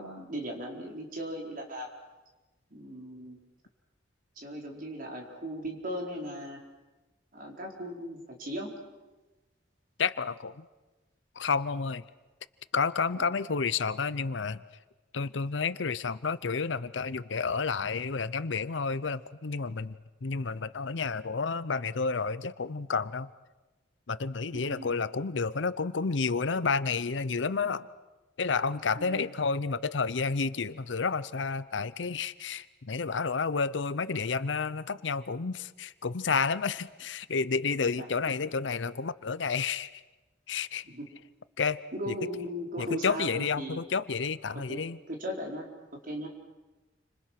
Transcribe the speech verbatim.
địa điểm là đi chơi là um, chơi giống như là ở khu Vinpearl hay là uh, các khu giải trí không? Chắc là cũng không ông ơi. Có có có mấy khu resort đó, nhưng mà tôi tôi thấy cái resort đó chủ yếu là người ta dùng để ở lại với ngắm biển thôi, với là nhưng mà mình nhưng mà mình ở nhà của ba mẹ tôi rồi chắc cũng không cần đâu. Mà tôi nghĩ vậy là gọi là cũng được, nó cũng cũng nhiều rồi đó, ba ngày là nhiều lắm á. Thế là ông cảm thấy nó ít thôi, nhưng mà cái thời gian di chuyển thật sự rất là xa, tại cái nãy tôi bảo rồi á, quê tôi mấy cái địa danh nó, nó cách nhau cũng cũng xa lắm á. Đi, đi đi từ chỗ này tới chỗ này là cũng mất nửa ngày. Ok, vậy cứ vậy cứ chốt như vậy đi ông, cứ chốt vậy đi, tạm thời vậy đi. Cứ chốt vậy nhá, ok nhá.